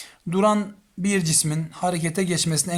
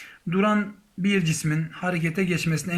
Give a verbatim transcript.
Duran bir cismin harekete geçmesine